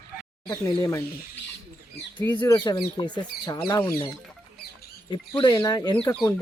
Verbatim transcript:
నిలయమండి. Three zero seven cases చాలా ఉన్నాయి. ఎప్పుడైనా వెనకకుండా